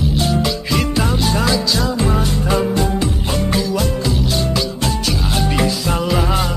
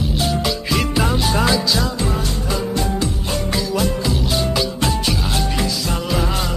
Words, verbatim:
Hitam kacamatamu membuatku jadi salah.